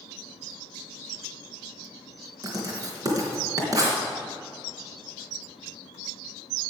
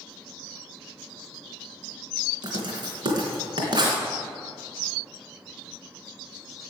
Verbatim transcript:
(no speech)